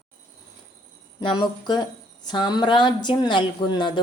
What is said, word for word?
നമുക്ക് സാമ്രാജ്യം നൽകുന്നതും